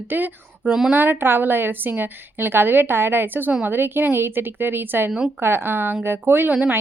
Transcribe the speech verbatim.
வந்துட்டு ரொம்ப நேரம் ட்ராவல் ஆயிடுச்சுங்க. எங்களுக்கு அதுவே டயர்ட் ஆயிடுச்சு. ஸோ மதுரைக்கே நாங்கள் எயிட் தேர்ட்டிக்கு தான் ரீச் ஆயிருந்தோம். க அங்கே கோயில் வந்து நைன்